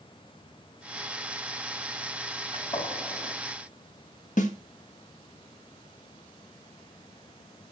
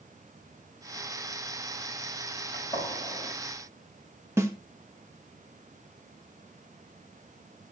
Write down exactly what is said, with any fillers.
(no speech)